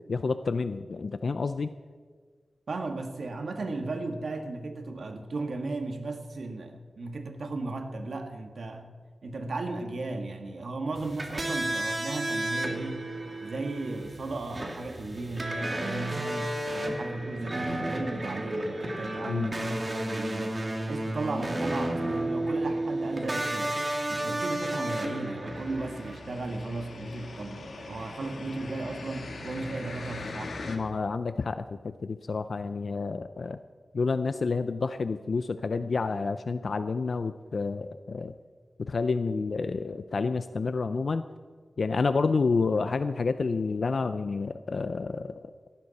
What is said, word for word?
ياخد اكتر منه، انت فاهم قصدي؟ فاهمك، بس عامة الفاليو بتاعت انك انت تبقى دكتور جامعي مش بس إن انك انت بتاخد مرتب، لا، انت انت بتعلم اجيال. يعني هو معظم الناس اصلا بتبقى واخداها كان هي ايه، زي صدقة او حاجة في الدين، زي مثلا زي حاجة بتقول زمان العلم بتعليم، انك انت تتعلم وتتعلم بحيث تطلع محتوى عظيم. لو كل حد قال زي كده مش هتبتدي تفهم ملايين، هيبقى كله بس بيشتغل يخلص كليته. طب هو هيخلص كليته ازاي اصلا هو مش قادر يفكر في العمل؟ ما عندك حق في الحته دي بصراحه يعني. آه، آه، لولا الناس اللي هي بتضحي بالفلوس والحاجات دي على- علشان تعلمنا وت... آه، وتخلي إن ال- التعليم يستمر عموما. يعني انا برضو حاجه من الحاجات اللي انا يعني آه،